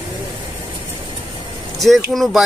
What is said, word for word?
যে কোনো